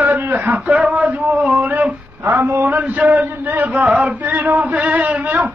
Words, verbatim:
الحق وزول عمول ساجد غربين وغيم